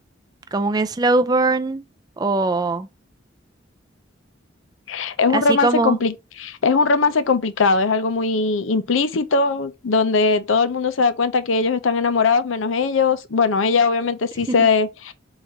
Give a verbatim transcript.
como un slow burn o Es un así romance como, compli- es un romance complicado, es algo muy implícito, donde todo el mundo se da cuenta que ellos están enamorados menos ellos. Bueno, ella obviamente sí se